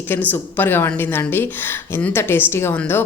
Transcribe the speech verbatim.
Chicken సూపర్గా వండిందండి, ఎంత టేస్టీగా ఉందో.